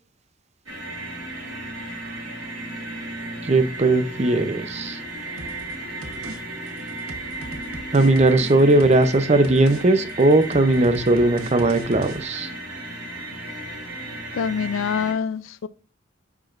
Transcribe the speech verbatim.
¿Qué prefieres? ¿Caminar sobre brasas ardientes o caminar sobre una cama de clavos? Caminar sobre